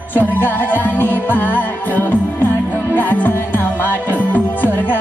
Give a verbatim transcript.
स्वर्ग जाने बाटो न ढुङ्गा छ न माटो स्वर्ग